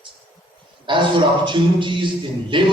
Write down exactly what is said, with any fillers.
As for opportunities in labor